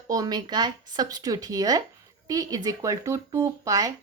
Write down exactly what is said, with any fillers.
omega substitute here. T is equal to two pi